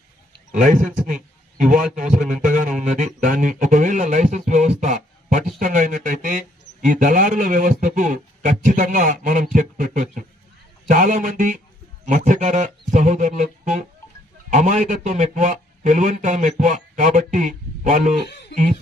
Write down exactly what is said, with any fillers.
Licence ని ఇవ్వాల్సిన అవసరం ఎంతగానో ఉన్నది. దాన్ని ఒకవేళ లైసెన్స్ వ్యవస్థ పటిష్టంగా అయినట్టయితే ఈ దళారుల వ్యవస్థకు ఖచ్చితంగా మనం చెక్ పెట్టవచ్చు. చాలా మంది మత్స్యకార సహోదరులకు అమాయకత్వం ఎక్కువ, తెలివనితనం ఎక్కువ. కాబట్టి వాళ్ళు ఈ